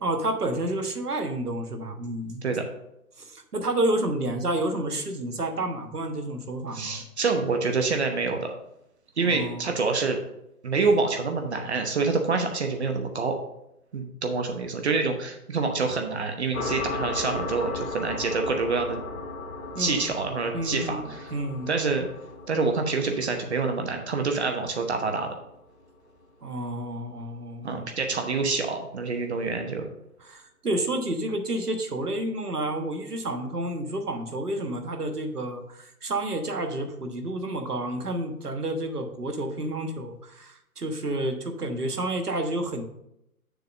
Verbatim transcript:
哦，它本身是个室外运动是吧？嗯，对的。那它都有什么联赛？有什么世锦赛、大满贯这种说法吗？这我觉得现在没有的，因为它主要是没有网球那么难，所以它的观赏性就没有那么高。嗯，懂我什么意思？就那种你看网球很难，因为你自己打上上手之后就很难结合各种各样的技巧或者技法。嗯。嗯但是但是我看皮克球比赛就没有那么难，他们都是按网球打法打的。哦。嗯，并且场地又小，那些运动员就。对，说起这个这些球类运动呢，我一直想不通。你说网球为什么它的这个商业价值普及度这么高？你看咱的这个国球乒乓球，就是就感觉商业价值又很